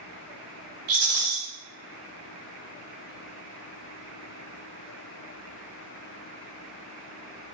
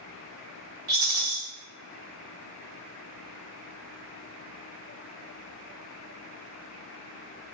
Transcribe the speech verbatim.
(no speech)